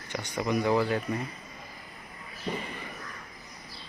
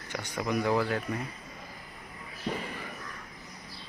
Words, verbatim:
जास्त पण जवळ जात नाही.